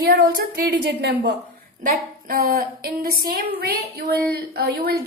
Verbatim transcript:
Here also three digit number. That uh, in the same way you will uh, you will